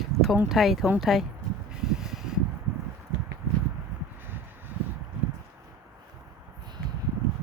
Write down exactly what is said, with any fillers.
ธงไทยธงไทย